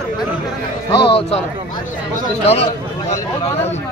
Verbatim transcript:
हो चालेल.